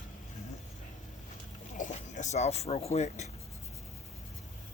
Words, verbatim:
Clean this off real quick.